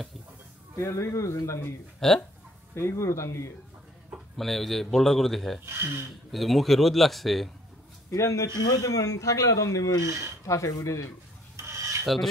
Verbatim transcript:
তেল ওই করে দেন তার নিয়ে হ্যাঁ এই করে তার নিয়ে মানে ওই যে বোল্ডার করে দেখে এই যে মুখে রোদ লাগছে ইরান একটু নড়তে মন থাকলে দম নেবেন ফাঁসে উঠে যাবে তাহলে